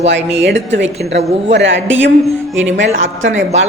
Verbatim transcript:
நீ எடுத்து வைக்கின்ற ஒவ்வொரு அடியும் இனிமேல் அத்தனை பல